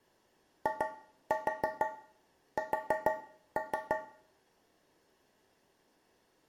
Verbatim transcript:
(no speech)